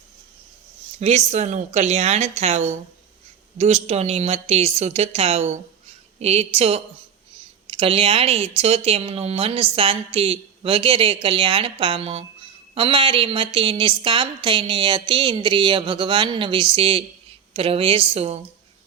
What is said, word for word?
વિશ્વનું કલ્યાણ થાવું, દુષ્ટોની મતિ શુદ્ધ થાવું. ઈચ્છો કલ્યાણ ઈચ્છો તેમનું મન શાંતિ વગેરે કલ્યાણ પામો. અમારી મતિ નિષ્કામ થઈને અતિ ઇન્દ્રિય ભગવાન વિશે પ્રવેશો.